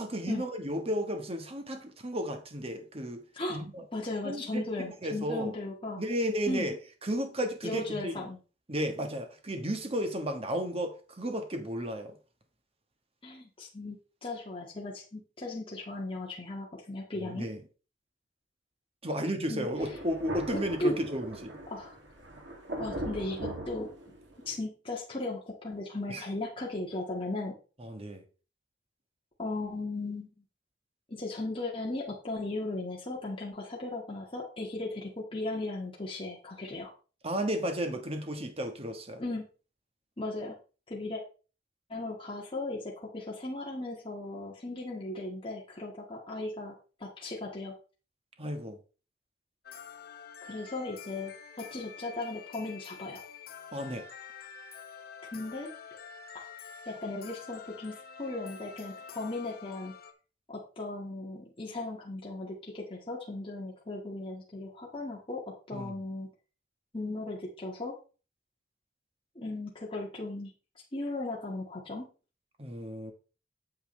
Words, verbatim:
아, 그 응. 유명한 여배우가 무슨 상 탄 거 같은데 그 맞아요, 맞아요. 전도연, 전도연 페스티벌에서 배우가 응. 네네네 그것까지 그게 그게 여주연상. 네 맞아요. 그게 뉴스거에서 막 나온 거 그거밖에 몰라요. 진짜 좋아요. 제가 진짜 진짜 좋아하는 영화 중에 하나거든요, 어 빌량이. 네. 좀 알려주세요. 어 어 어떤 면이 그렇게 좋은지. 아. 아 근데 이것도 진짜 스토리가 복잡한데 정말 간략하게 얘기하자면은 아 네. 어 이제 전도연이 어떤 이유로 인해서 남편과 사별하고 나서 아기를 데리고 밀양이라는 도시에 가게 돼요. 아 네 맞아요. 뭐 그런 도시 있다고 들었어요. 음 맞아요. 그 밀양으로 가서 이제 거기서 생활하면서 생기는 일들인데 그러다가 아이가 납치가 돼요. 아이고. 그래서 이제 어찌저찌 하다가 근데 범인을 잡아요. 아 네. 근데 아 약간 여기서부터 좀 스포일러인데 그냥 그 범인에 대한 어떤 이상한 감정을 느끼게 돼서 전도연이 그걸로 인해서 되게 화가 나고 음. 어떤 분노를 느껴서 음 그걸 좀 치유해 나가는 과정? 어.